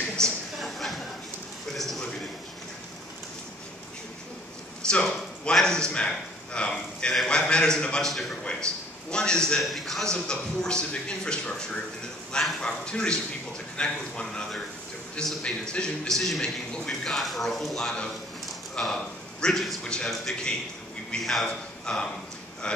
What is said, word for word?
But it's delivered in English. So, why does this matter? Um, and it matters in a bunch of different ways. One is that because of the poor civic infrastructure and the lack of opportunities for people to connect with one another, to participate in decision, decision making, what we've got are a whole lot of uh, bridges which have decayed. We, we have um,